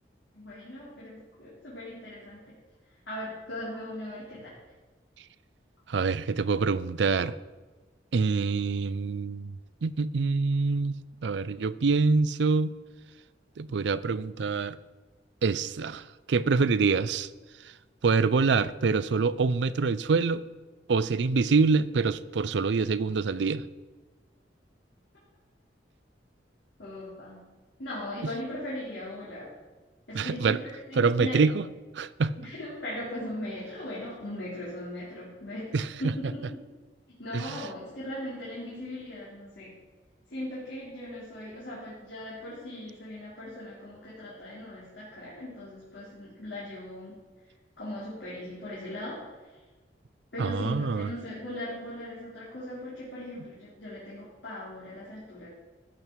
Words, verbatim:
Bueno, pero es súper interesante. Ahora todo uno a ver qué tal. A ver, ¿qué te puedo preguntar? Em, mm, mm, mm. A ver, yo pienso, te podría preguntar esta. ¿Qué preferirías? ¿Poder volar, pero solo a un metro del suelo? ¿O ser invisible, pero por solo diez segundos al día? Ufa. No, igual yo preferiría volar. Es que Pero, siento que pero diez me trigo. metros. Pero pues un metro, bueno, un metro es un metro. ¿Ves? No, es que realmente la invisibilidad, no sé. Siento que yo no soy, o sea, pues ya de por sí soy una persona como que trata de no destacar, entonces pues n- la llevo como súper easy por ese lado. Pero siento que Ah, no sé, volar, volar es otra cosa porque, por ejemplo, yo, yo le tengo pavor a las alturas.